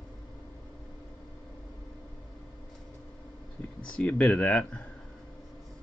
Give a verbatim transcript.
So you can see a bit of that.